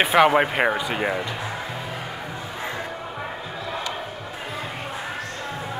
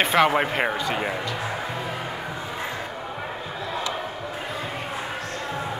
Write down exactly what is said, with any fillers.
I found my parents again.